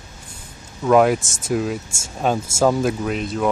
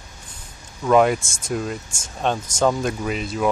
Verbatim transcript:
rights to it, and to some degree you are